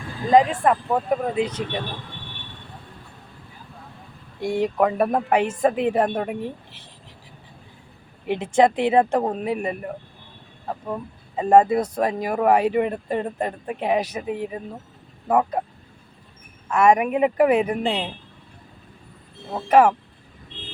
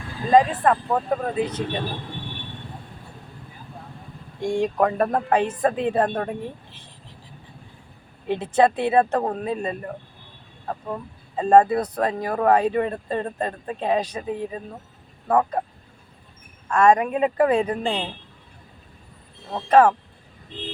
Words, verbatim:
എല്ലാവരും സപ്പോർട്ട് പ്രതീക്ഷിക്കുന്നു. ഈ കൊണ്ടുവന്ന പൈസ തീരാൻ തുടങ്ങി. ഇടിച്ചാൽ തീരാത്ത ഒന്നില്ലല്ലോ. അപ്പം എല്ലാ ദിവസവും അഞ്ഞൂറും ആയിരം എടുത്ത് എടുത്തെടുത്ത് ക്യാഷ് തീരുന്നു. നോക്കാം, ആരെങ്കിലുമൊക്കെ വരുന്നേ, നോക്കാം.